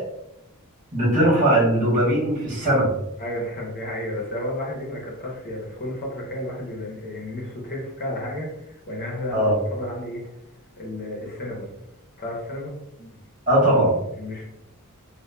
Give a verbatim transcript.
بترفع الدوبامين في السماء. ايوه دي حقيقة، بس هو الواحد ما يكترش فيها، بس كل فترة كده الواحد بيبقى يعني نفسه تهف كده على حاجة. وأنا أنا اه المفضل عندي إيه؟ ال- السينما. تعرف السينما؟ اه طبعا. مش